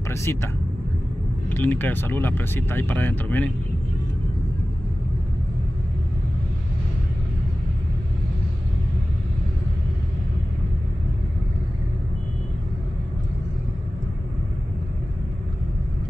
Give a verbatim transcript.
Presita, clínica de salud La Presita, ahí para adentro, miren.